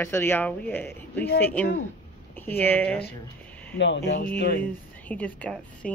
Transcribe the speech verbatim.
So y'all, we at we sitting here. No, that was three. He just got seen.